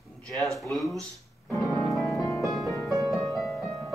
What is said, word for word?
jazz blues.